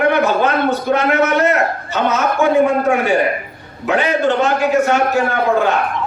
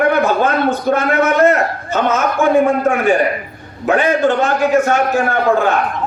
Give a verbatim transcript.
भगवान मुस्कुराने वाले हम आपको निमंत्रण दे रहे हैं। बड़े दुर्भाग्य के साथ कहना पड़ रहा